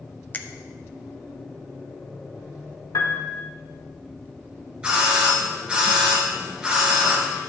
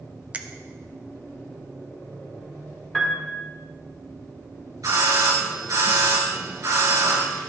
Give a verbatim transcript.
(no speech)